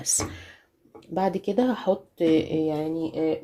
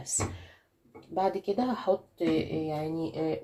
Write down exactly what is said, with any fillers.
بس. بعد كده هحط يعني